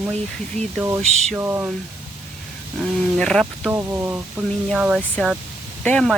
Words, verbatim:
моїх відео, що раптово помінялася тема.